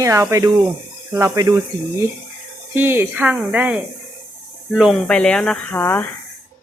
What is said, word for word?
เราไปดูเราไปดูสีที่ช่างได้ลงไปแล้วนะคะ